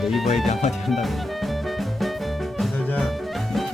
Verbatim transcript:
네이버에게 한마디 한다면.